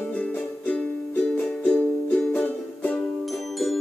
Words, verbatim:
(no speech)